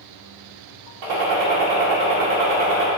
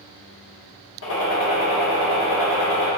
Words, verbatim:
(no speech)